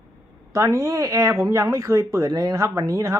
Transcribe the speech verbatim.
ตอนนี้แอร์ผมยังไม่เคยเปิดเลยนะครับวันนี้นะครับ